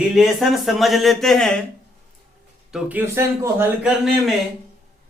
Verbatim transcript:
relation समझ लेते हैं तो क्वेश्चन को हल करने में